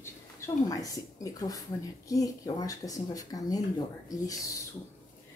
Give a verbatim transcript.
Deixa eu arrumar esse microfone aqui, que eu acho que assim vai ficar melhor. Isso.